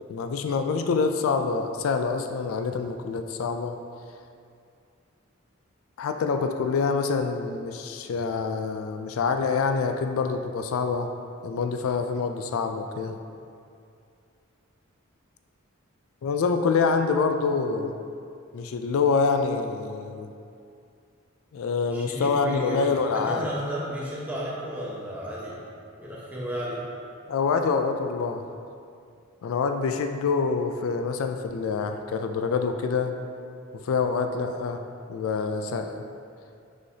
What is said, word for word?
ما فيش ما فيش كليات صعبة سهلة أصلا، عادة الكليات صعبة. حتى لو كانت كلية مثلا مش مش عالية يعني، أكيد برضه بتبقى صعبة. المواد فيها في مواد صعبة وكده. ونظام الكلية عندي برضه مش اللي هو يعني آه، مستوى يعني قليل ولا التعليم عالي. هناك بيشدوا عليكم ولا عادي بيرخموا يعني؟ أوقات وأوقات والله. أنا أوقات بيشدوا في مثلا في ال- حكاية الدرجات وكده، وفي أوقات لأ بيبقى سهل.